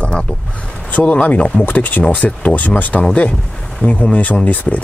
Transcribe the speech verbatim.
なと。ちょうどナビの目的地のセットをしましたので、インフォメーションディスプレイ